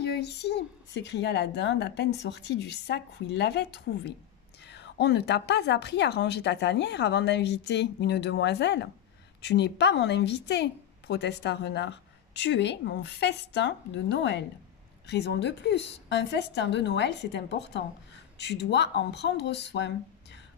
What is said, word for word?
ici !» s'écria la dinde à peine sortie du sac où il l'avait trouvée. « On ne t'a pas appris à ranger ta tanière avant d'inviter une demoiselle. Tu n'es pas mon invité, protesta Renard. Tu es mon festin de Noël. Raison de plus, un festin de Noël, c'est important. Tu dois en prendre soin.